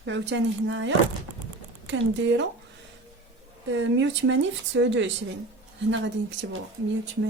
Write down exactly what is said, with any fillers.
عاوتاني هنايا كنديرو مية وثمانين في تسعود وعشرين. هنا غادي نكتبو مية وثمانين